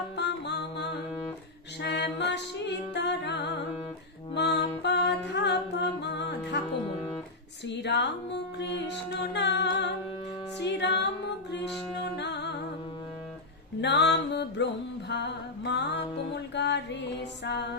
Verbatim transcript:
mama shama sitaram ma pa dha pa ma dha komol Sri Ram Krishna naam Sri Ram Krishna naam naam brahma ma komol ga re sa